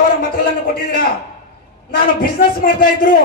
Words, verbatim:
ಅವರ ಮಕ್ಕಳನ್ನು ಕೊಟ್ಟಿದ್ದೀರಾ. ನಾನು ಬಿಸ್ನೆಸ್ ಮಾಡ್ತಾ ಇದ್ರು